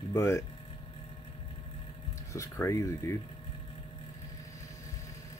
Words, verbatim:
But this is crazy, dude.